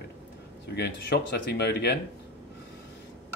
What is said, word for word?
So we go into shot setting mode again.